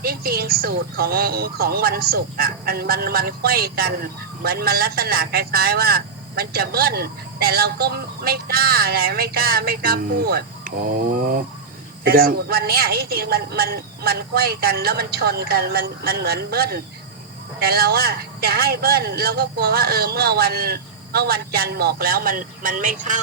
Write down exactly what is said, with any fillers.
ที่จริงสูตรของของวันศุกร์อ่ะมันมันมันค่อยกันเหมือนมันลักษณะคล้ายๆว่ามันจะเบิ้ลแต่เราก็ไม่กล้าไงไม่กล้าไม่กล้าพูดอ๋อแต่สูตรวันนี้ที่จริงมันมันมันค่อยกันแล้วมันชนกันมันมันเหมือนเบิ้ลแต่เราว่าจะให้เบิ้ลเราก็กลัวว่าเออเมื่อวันเมื่อวันจันทร์บอกแล้วมันมันไม่เข้า